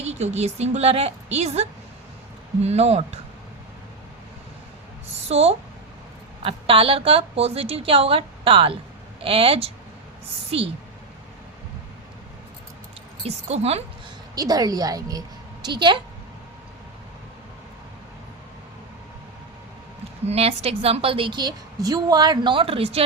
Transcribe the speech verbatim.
क्योंकि ये सिंगुलर है। Is not. सो अब टालर का पॉजिटिव क्या होगा, टाल। एज सी, इसको हम इधर ले आएंगे, ठीक है। नेक्स्ट एग्जाम्पल देखिए, यू आर नॉट रिचर